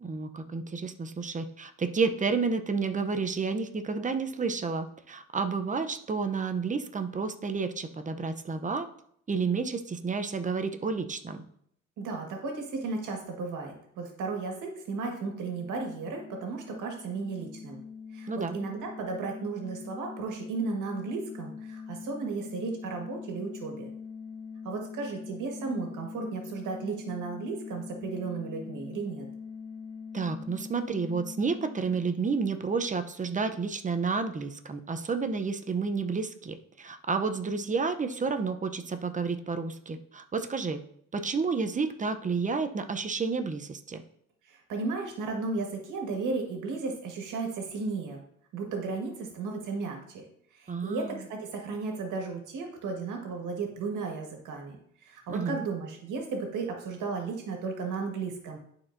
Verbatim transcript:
О, как интересно, слушай, такие термины ты мне говоришь, я о них никогда не слышала. А бывает, что на английском просто легче подобрать слова или меньше стесняешься говорить о личном? Да, такое действительно часто бывает. Вот второй язык снимает внутренние барьеры, потому что кажется менее личным. Ну Вот да. иногда подобрать нужные слова проще именно на английском, особенно если речь о работе или учебе. А вот скажи, тебе самой комфортнее обсуждать лично на английском с определенными людьми или нет? Так, ну смотри, вот с некоторыми людьми мне проще обсуждать личное на английском, особенно если мы не близки. А вот с друзьями все равно хочется поговорить по-русски. Вот скажи, почему язык так влияет на ощущение близости? Понимаешь, на родном языке доверие и близость ощущаются сильнее, будто границы становятся мягче. И это, А, кстати, сохраняется даже у тех, кто одинаково владеет двумя языками. А вот как мгм. думаешь, если бы ты обсуждала личное только на английском,